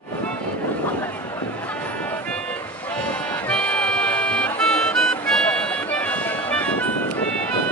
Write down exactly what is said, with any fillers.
(no speech)